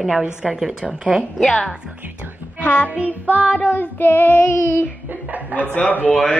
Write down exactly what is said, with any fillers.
Now we just gotta give it to him, okay? Yeah. Let's go give it to him. Happy Father's Day! What's up, boy?